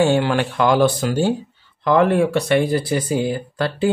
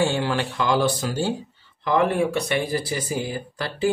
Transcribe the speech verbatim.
మనకి హాల్ వస్తుంది. హాల్ యొక్క సైజ్ వచ్చేసి థర్టీ